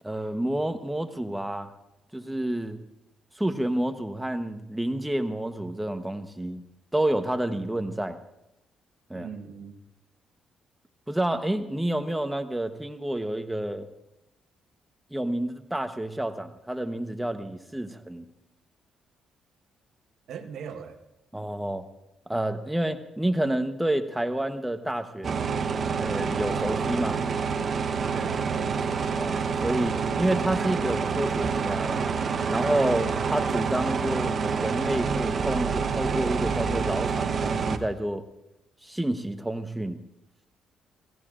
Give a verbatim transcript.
呃模模组啊，就是数学模组和临界模组这种东西都有它的理论在。对啊，嗯，不知道哎，你有没有那个听过有一个有名的大学校长，他的名字叫李嗣涔。哎，没有哎。哦，呃，因为你可能对台湾的大学呃有熟悉嘛，所以因为他是一个科学家，然后他主张说人类是通透过一个叫做扰场东西在做信息通讯，